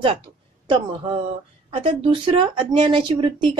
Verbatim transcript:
जातो. तमः. आता दुसरं अज्ञानाची वृत्ती